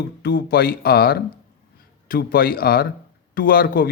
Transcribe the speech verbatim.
to pi are to pi are to are को